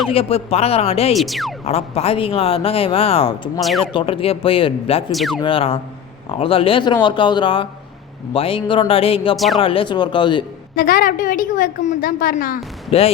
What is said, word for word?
போய் பறக்கிறான் டேய். அடா பாவீங்களா, என்னங்க இவன் சும்மா லைட்டாக தொட்டுறதுக்கே போய் பிளாக் ஃபீல்ட் வச்சுன்னு விளையாடுறான். அவ்வளோதான், லேசரும் ஒர்க் ஆகுதுடா, பயங்கரம்டா டே. இங்கே பாடுறா லேசர் ஒர்க் ஆகுது. இந்த கார் அப்படியே வெடிக்க வைக்க முடியுதான் பாருண்ணா டேய்.